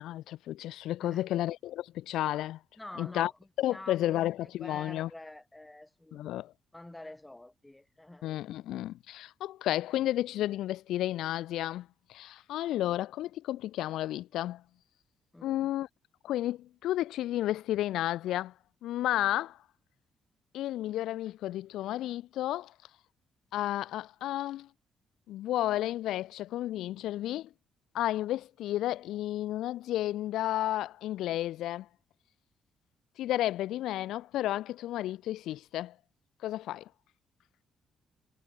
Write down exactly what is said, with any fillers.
Altro fu ceh sulle cose che la rendono speciale. ceh No, no, intanto puntiamo preservare sempre per, patrimonio. ehm, sul Uh. mandare soldi. Mh, mh, mh. Okay, quindi hai deciso di investire in Asia. Allora, come ti complichiamo la vita? Mh. Mhmm, quindi tu decidi di investire in Asia, ma il migliore amico di tuo marito, ah, ah, ah, vuole invece convincervi a investire in un'azienda inglese. Ti darebbe di meno, però anche tuo marito insiste. Cosa fai?